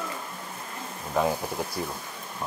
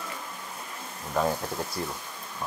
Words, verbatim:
Udangnya kecil-kecil.